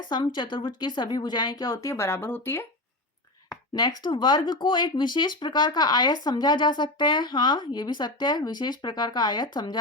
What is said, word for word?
समचतुर्भुज की सभी भुजाएं क्या होती है, बराबर होती है। नेक्स्ट, वर्ग को एक विशेष प्रकार का आयत समझा जा सकता है। हाँ, ये भी सत्य है, विशेष प्रकार का आयत समझा